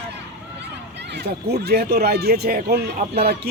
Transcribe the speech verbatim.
আচ্ছা, কোর্ট যেহেতু রায় দিয়েছে, এখন আপনারা কি